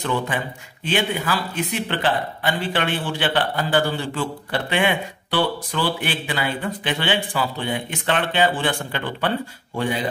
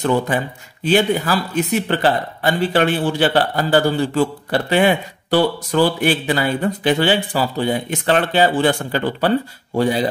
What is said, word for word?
स्रोत है। यदि हम इसी प्रकार अनविकरणीय ऊर्जा का अंधाधुंध उपयोग करते हैं तो स्रोत एक दिन एकदम कैसे हो जाएगा, समाप्त हो जाएगा। इस कारण क्या ऊर्जा संकट उत्पन्न हो जाएगा।